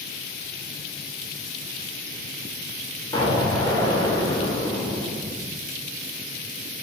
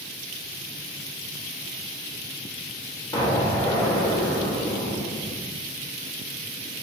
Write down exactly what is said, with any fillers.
(no speech)